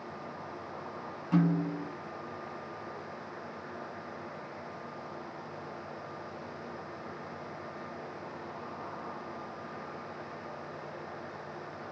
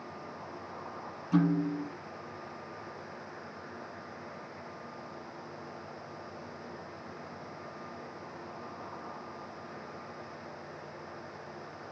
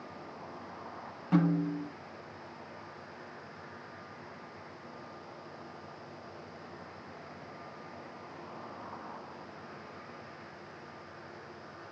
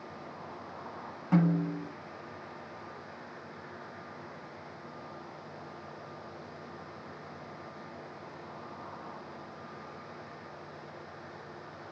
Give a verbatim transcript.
(no speech)